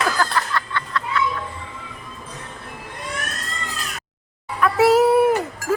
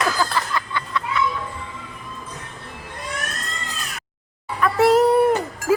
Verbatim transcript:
Ate, di